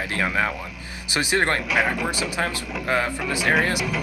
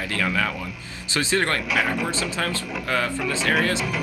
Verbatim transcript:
I D on that one. So it's either going backwards sometimes uh, from this area